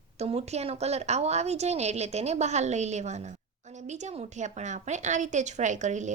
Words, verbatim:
તો મૂઠિયાનો કલર આવો આવી જાય ને એટલે તેને બહાર લઈ લેવાના અને બીજા મૂઠિયા પણ આપણે આ રીતે જ ફ્રાય કરી લેવાના।